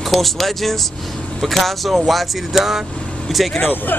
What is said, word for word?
Coast Legends, Picasso, and Y T the Don, we taking over.